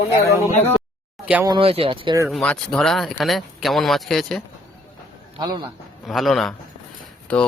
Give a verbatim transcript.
কেমন হয়েছে আজকের মাছ ধরা? এখানে কেমন মাছ খেয়েছে? ভালো না। ভালো না তো